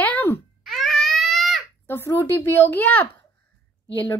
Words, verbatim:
हम तो फ्रूटी पियोगी आप? ये लो